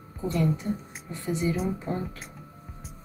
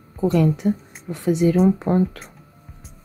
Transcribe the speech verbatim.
corrente, vou fazer um ponto